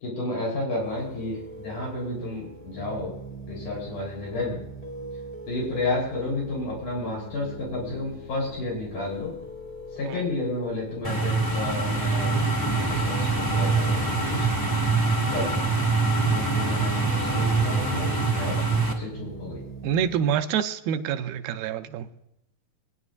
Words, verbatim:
कि तुम ऐसा करना कि जहाँ पे भी तुम जाओ रिसर्च वाले जगह में, तो ये प्रयास करो कि तुम अपना मास्टर्स का कम से कम फर्स्ट ईयर निकाल लो, सेकेंड ईयर में वाले तुम नहीं तो मास्टर्स में कर कर रहे हैं मतलब